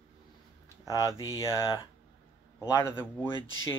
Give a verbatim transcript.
Uh, the uh, a lot of the wood shade